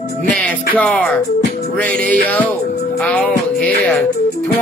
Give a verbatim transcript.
NASCAR radio, oh yeah.